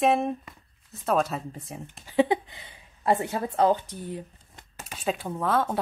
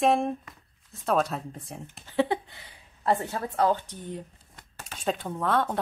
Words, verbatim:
denn das dauert halt ein bisschen. Also ich habe jetzt auch die Spektrum Noir und